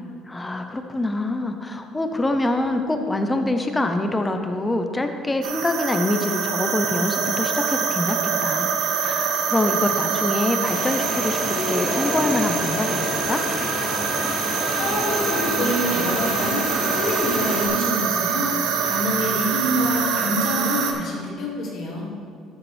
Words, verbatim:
아, 그렇구나. 어, 그러면 꼭 완성된 시가 아니더라도 짧게 생각이나 이미지를 적어보는 연습부터 시작해도 괜찮겠다. 그럼 이걸 나중에 발전시키고 싶을 때 참고할 만한 방법이 있을까? 이 대화가 스토리보드를 연습하셔서 단어의 의미와 감정을 다시 느껴보세요.